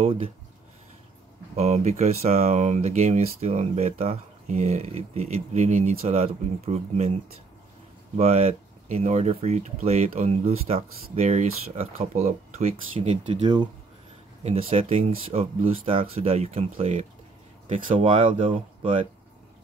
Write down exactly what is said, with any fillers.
load uh, because um, the game is still on beta. Yeah, it, it really needs a lot of improvement, but in order for you to play it on BlueStacks, there is a couple of tweaks you need to do in the settings of BlueStacks so that you can play it. Takes a while though, but